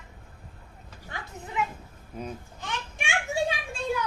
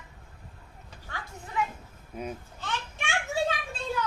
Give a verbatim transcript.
হুম একটা দুই হাত দিলো